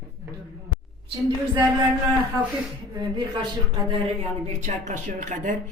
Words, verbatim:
Şimdi üzerlerine hafif bir kaşık kadar, yani bir çay kaşığı kadar